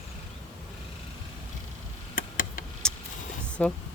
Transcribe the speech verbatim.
됐어?